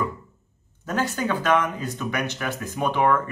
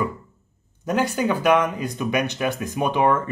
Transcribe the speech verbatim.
The next thing I've done is to bench test this motor.